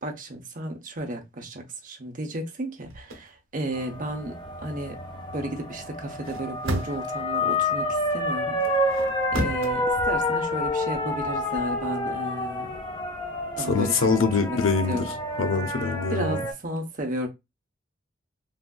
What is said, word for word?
Bak şimdi sen şöyle yaklaşacaksın, şimdi diyeceksin ki "Ee, ben hani böyle gidip işte kafede böyle boğucu ortamda oturmak istemiyorum. Ee, istersen şöyle bir şey yapabiliriz, yani ben ee, daha böyle Sanatsal da sessiz bir oturmak bireyimdir istiyorum. falan filan diye Biraz böyle. da sanat seviyorum.